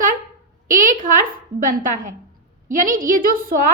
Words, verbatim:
कर एक हर्फ बनता है। यानी ये जो स्वर